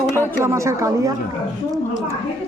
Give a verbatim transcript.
কাতলা মাছের কালিয়া।